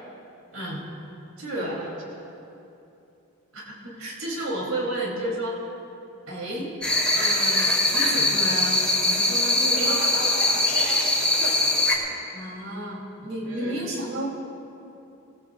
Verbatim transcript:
嗯，这就是我会问，就是说，哎，呃，你怎么了？怎么说？就是说啊，你你没有想到